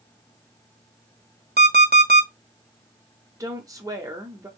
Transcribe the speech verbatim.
Don't swear, but